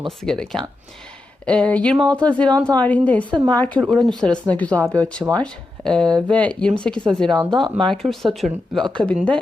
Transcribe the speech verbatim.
olması gereken. yirmi altı Haziran tarihinde ise Merkür-Uranüs arasında güzel bir açı var. Ve yirmi sekiz Haziran'da Merkür-Satürn ve akabinde